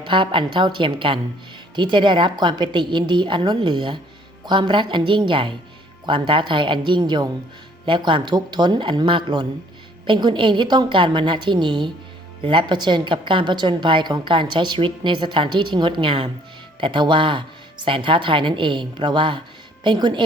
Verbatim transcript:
ภาพอันเท่าเทียมกันที่จะได้รับความปิติยินดีอันล้นเหลือความรักอันยิ่งใหญ่ความท้าทายอันยิ่งยงและความทุกข์ทนอันมากล้นเป็นคุณเองที่ต้องการมาณที่นี้และเผชิญกับการผจญภัยของการใช้ชีวิตในสถานที่ที่งดงามแต่ทว่าแสนท้าทายนั่นเองเพราะว่าเป็นคุณเอง